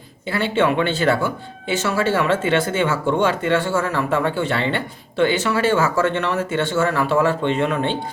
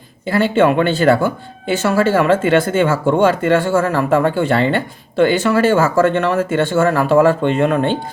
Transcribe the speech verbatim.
এখানে একটি অঙ্ক নিয়েছি, দেখো এই সংখ্যাটিকে আমরা তিরাশি দিয়ে ভাগ করব, আর তিরাশি ঘরের নামটা আমরা কেউ জানি না। তো এই সংখ্যাটিকে ভাগ করার জন্য আমাদের তিরাশি ঘরের নামটা বলার প্রয়োজনও নেই।